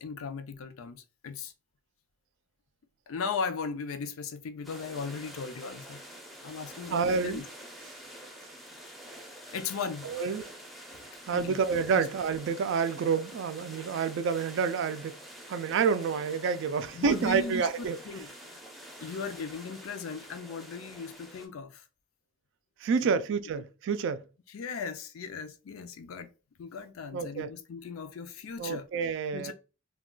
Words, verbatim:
in grammatical terms. It's now I won't be very specific because I already told you answer. I'm asking you I'll, again. It's one. I'll, I'll become an adult. I'll become. I'll grow. Um, you know, I'll become an adult. I'll be. I mean, I don't know. I, I give up. What do I, you used I to give. think? You are giving in present, and what do you used to think of? Future, future, future. Yes, yes, yes. You got you got the answer. You Okay, was thinking of your future. Future. okay.